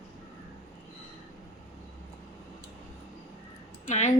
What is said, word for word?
Man